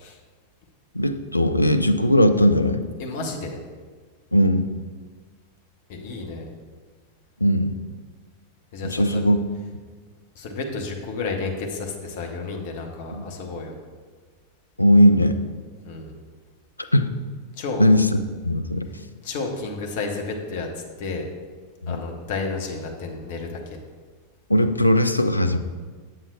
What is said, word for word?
ベッド、えー、じゅっこぐらいあったんじゃない？え、マジで？うん。え、いいね。うん。じゃあさ、それ、それベッドじゅっこぐらい連結させてさ、よにんでなんか遊ぼうよ。おー、いいね。うん。超、何したのそれ。超キングサイズベッドやっつって、あの、大の字になって寝るだけ。俺、プロレスとか始める。